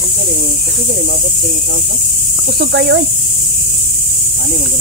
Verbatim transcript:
Kusog kayo eh. Ano yung